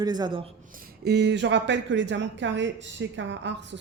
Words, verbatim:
Je les adore. Et je rappelle que les diamants carrés chez Cara Art, ce